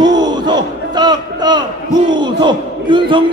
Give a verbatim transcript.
후속 싹 다 후속 윤석열